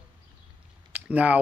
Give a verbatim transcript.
Now,